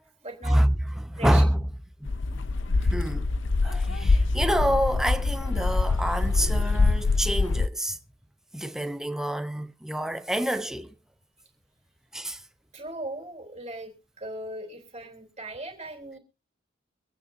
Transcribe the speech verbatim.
but not pressure. You know, I think the answer changes depending on your energy. True, like uh, if I'm tired, I need